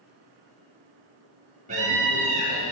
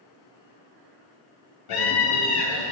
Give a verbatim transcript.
(no speech)